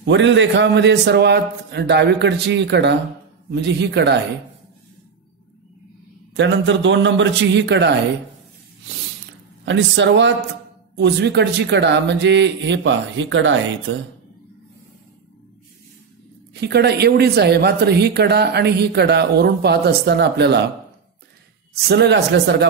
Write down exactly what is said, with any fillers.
वरील देखाव्यामध्ये सर्वात डावीकडची कडा म्हणजे ही कडा आहे, त्यानंतर दोन नंबरची ही कडा आहे आणि सर्वात उजवीकडची कडा म्हणजे हे पहा ही कडा आहे, इथं ही कडा एवढीच आहे. मात्र ही कडा आणि ही कडा वरून पाहत असताना आपल्याला सलग असल्यासारखा